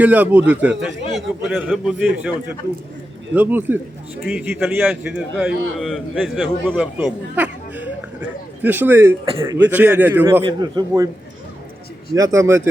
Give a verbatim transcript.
Кіля будете? Це ж кілько перезаблудився, оце тут. Заблудився? Скільки італіянці, не знаю, десь загубили автобус. Пішли вечерять. Між собою. Я там